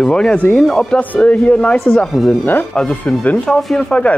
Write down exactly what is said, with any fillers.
Wir wollen ja sehen, ob das äh, hier nice Sachen sind, ne? Also für den Winter auf jeden Fall geil.